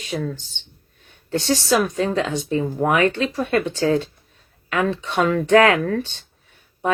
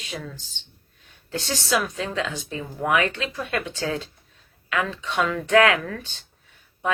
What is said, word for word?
This is something that has been widely prohibited and condemned